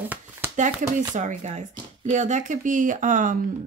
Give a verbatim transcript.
That could be, sorry guys, Leo, that could be um